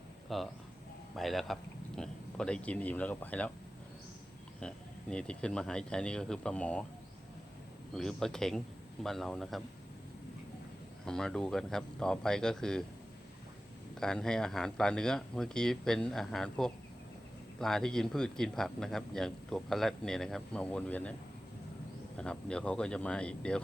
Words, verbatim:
ก็ไปแล้วครับพอได้กินอิ่มแล้วก็ไปแล้วนี่ที่ขึ้นมาหายใจนี่ก็คือปลาหมอหรือปลาเข็งบ้านเรานะครับมาดูกันครับต่อไปก็คือการให้อาหารปลาเนื้อเมื่อกี้เป็นอาหารพวกปลาที่กินพืชกินผักนะครับอย่างตัวปลาแรดเนี่ยนะครับมาวนเวียนเนี่ยนะครับเดี๋ยวเขาก็จะมาอีกเดี๋ยว